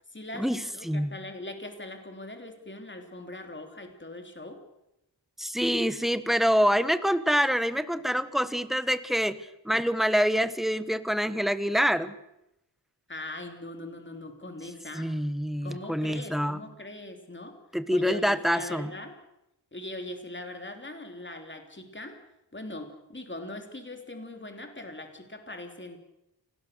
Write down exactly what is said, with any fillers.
¿Sí la has Uy, visto? Que hasta sí. la, la que hasta le acomoda el vestido en la alfombra roja y todo el show. Sí, sí, pero ahí me contaron, ahí me contaron cositas de que Maluma le había sido infiel con Ángel Aguilar. Ay, no, no, no, no, no, con esa. Sí, ¿Cómo con crees? esa. ¿Cómo crees? ¿No? Te tiro Oye, el oye, si la datazo. verdad, oye, oye, si la verdad la, la, la chica, bueno, digo, no es que yo esté muy buena, pero la chica parece